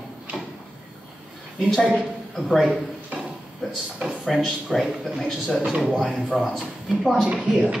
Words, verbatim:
You take a grape that's a French grape that makes a certain sort of wine in France. You plant it here,